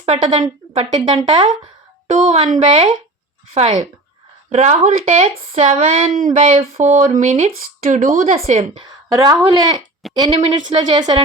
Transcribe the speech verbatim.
పట్టదం పట్టిద్దంట two one by five. Rahul takes seven by four minutes to do the same. Rahul ఎన్ని మినిట్స్లో చేశారంటే